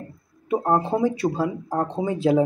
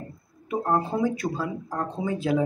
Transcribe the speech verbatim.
तो आँखों में चुभन, आँखों में जलन,